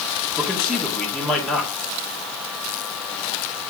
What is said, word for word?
But conceivably, he might not.